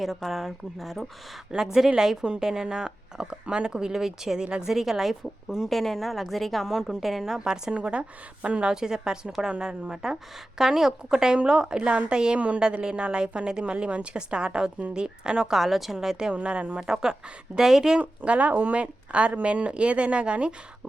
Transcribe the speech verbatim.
వేరే అనుకుంటున్నారు. Luxury life ఉంటేనైనా ఒక మనకు విలువ ఇచ్చేది, లగ్జరీగా లైఫ్ ఉంటేనైనా, లగ్జరీగా అమౌంట్ ఉంటేనైనా పర్సన్ కూడా మనం లవ్ చేసే పర్సన్ కూడా ఉన్నారనమాట. కానీ ఒక్కొక్క టైంలో ఇలా అంతా ఏం ఉండదులే, నా లైఫ్ అనేది మళ్ళీ మంచిగా స్టార్ట్ అవుతుంది అని ఒక ఆలోచనలో అయితే ఉన్నారనమాట. ఒక ధైర్యం గల ఉమెన్ ఆర్ మెన్ ఏదైనా కానీ